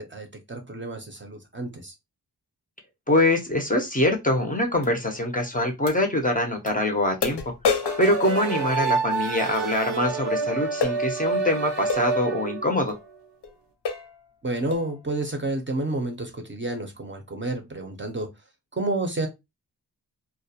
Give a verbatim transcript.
a detectar problemas de salud antes. Pues eso es cierto, una conversación casual puede ayudar a notar algo a tiempo, pero ¿cómo animar a la familia a hablar más sobre salud sin que sea un tema pasado o incómodo? Bueno, puedes sacar el tema en momentos cotidianos, como al comer, preguntando cómo se